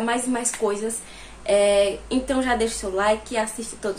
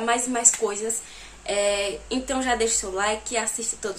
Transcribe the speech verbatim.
mais mais coisas. É, então já deixa o seu like, assiste todos